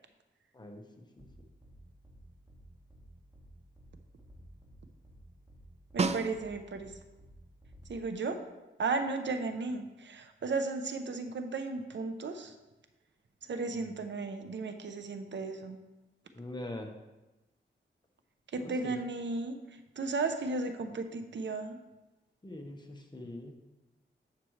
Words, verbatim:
Ah, sì, sì, sì. Me parece, me parece. ¿Sigo yo? Ah, no, ya gané. O sea, son ciento cincuenta y uno puntos sobre ciento nueve. Dime qué se siente eso. Nah, Que no te sé. gané. Tú sabes que yo soy competitiva. Sí, sí, sí.